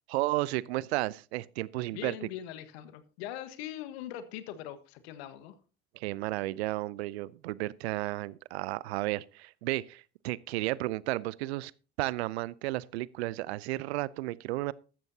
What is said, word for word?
José, ¿cómo estás? Es tiempo sin Bien, verte. bien, Alejandro. Ya sí, un ratito, pero pues aquí andamos, ¿no? Qué maravilla, hombre, yo volverte a, a, a ver. Ve, te quería preguntar, vos que sos tan amante de las películas, hace rato me quiero ver una